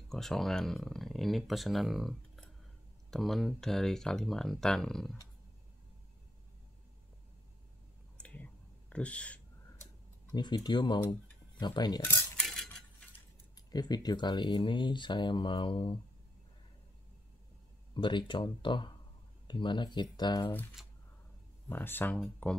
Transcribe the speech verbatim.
kosongan. Ini pesanan temen dari Kalimantan. Oke. Terus ini video mau ngapain ya? Oke, video kali ini saya mau beri contoh gimana kita masang komputer